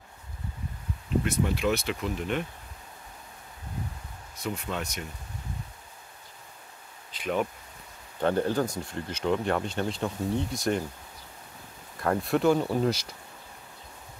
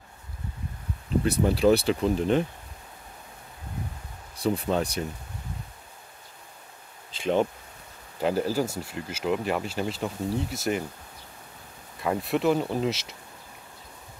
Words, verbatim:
Du bist mein treuester Kunde, ne? Sumpfmeißchen. Ich glaube, deine Eltern sind früh gestorben, die habe ich nämlich noch nie gesehen. Kein Füttern und nichts.